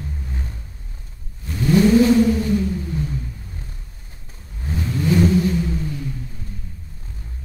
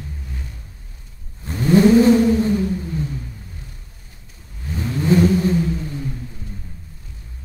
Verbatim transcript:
(no speech)